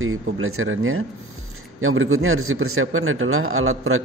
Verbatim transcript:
di pembelajarannya. Yang berikutnya harus dipersiapkan adalah alat peraga